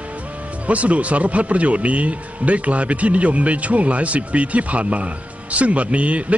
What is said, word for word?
วัสดุสารพัดประโยชน์นี้ได้กลายเป็นที่นิยมในช่วงหลายสิบปีที่ผ่านมาซึ่งบัดนี้ได้